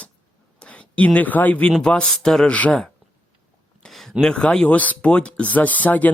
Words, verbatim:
І нехай Він вас стереже. Нехай Господь засяє